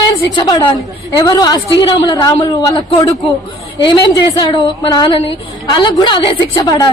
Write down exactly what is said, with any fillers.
శిక్ష పడాలి. ఎవరు ఆ శ్రీరాముల రాములు వాళ్ళ కొడుకు ఏమేం చేశాడో మా నాన్నని, వాళ్ళకు కూడా అదే శిక్ష పడాలి.